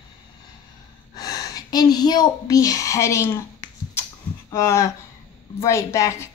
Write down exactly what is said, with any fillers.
And he'll be heading uh, right back